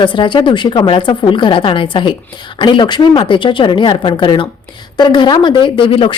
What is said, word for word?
दसऱ्याच्या दिवशी कमळाचं फूल घरात आणायचं आहे आणि लक्ष्मी मातेच्या चरणी अर्पण करणं. तर घरामध्ये देवी लक्ष्मी